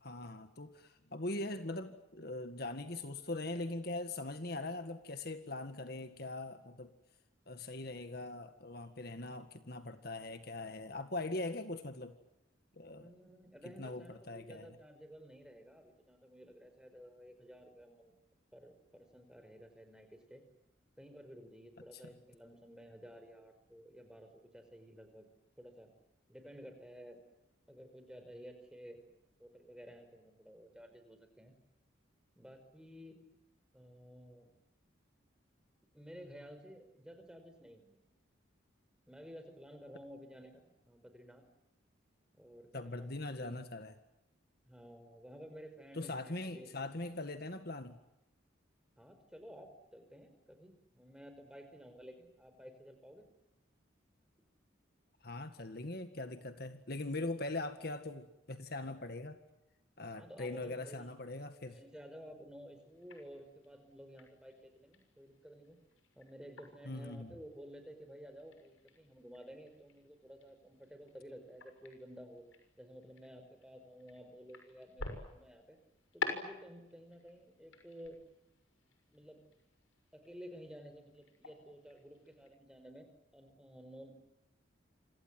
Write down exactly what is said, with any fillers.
हाँ हाँ, तो अब वही है मतलब, अ, जाने की सोच तो रहे हैं, लेकिन क्या है समझ नहीं आ रहा है मतलब कैसे प्लान करें, क्या मतलब अ, सही रहेगा, वहाँ पे रहना कितना पड़ता है, क्या है आपको आइडिया है क्या कुछ मतलब, अ, कितना रहना वो सहना तो पड़ता है, कोई क्या ज़्यादा है। चार्जेबल नहीं रहेगा अभी तो, जहाँ तक मुझे लग रहा है शायद एक हज़ार रुपया मंथ पर पर्सन का रहेगा शायद नाइट स्टे। कहीं पर भी रुक जाइए, थोड़ा सा अच्छा। इसके लमसम में हज़ार या आठ सौ या बारह सौ कुछ ऐसा ही लगभग, थोड़ा सा डिपेंड करता है। अगर कुछ ज़्यादा ही अच्छे होटल वगैरह हैं तो वहाँ थोड़ा और चार्जेस हो सकते हैं। बाकी अ, मेरे ख्याल से ज़्यादा चार्जेस नहीं है। मैं भी वैसे प्लान कर रहा हूँ अभी जाने का, अ, बद्रीनाथ। और तब क्या नाम है बद्रीनाथ कि, जाना चाह रहा है, हाँ वहाँ पर मेरे तो फ्रेंड हैं साथ में ही काफ़ी। साथ में ही कर लेते हैं ना प्लान। हाँ तो चलो आप चलते हैं कभी। मैं तो बाइक से जाऊँगा, लेकिन आप बाइक से चल पाओगे? हाँ चल लेंगे, क्या दिक्कत है, लेकिन मेरे को पहले आपके यहाँ तो वैसे आना पड़ेगा, आ, हाँ तो आ ट्रेन जाओ, वगैरह से ट्रेन आना पड़ेगा फिर। ट्रेन से आ जाओ आप, नो इशू। और उसके बाद हम लोग यहाँ से बाइक ले चलेंगे, कोई दिक्कत नहीं है। और मेरे एक दो फ्रेंड हैं वहाँ पे, वो हम्म। बोल रहे थे कि भाई आ जाओ कोई दिक्कत नहीं, हम घुमा देंगे। तो मेरे को थोड़ा सा कंफर्टेबल तभी लगता है जब कोई बंदा हो। जैसे मतलब मैं आपके पास आऊँ, आप बोलो कि यार मैं घुमा दूंगा यहाँ पे, तो मुझे कहीं कहीं ना कहीं एक मतलब अकेले कहीं जाने से, मतलब या दो चार ग्रुप के साथ में जाने में,